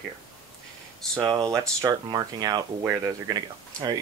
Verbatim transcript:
here. So let's start marking out where those are going to go. All right.